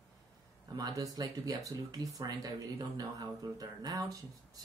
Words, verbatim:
Um, I just like to be absolutely frank. I really don't know how it will turn out.